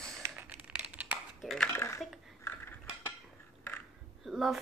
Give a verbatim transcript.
Get rid of plastic. Love